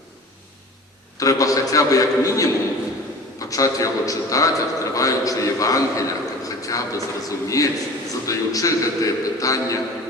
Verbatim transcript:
Треба хоча б як мінімум почати його читати, відкриваючи Євангелія, хоча б зрозуміти, задаючи це питання